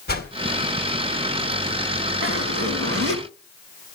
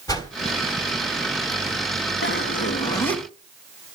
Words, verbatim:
(no speech)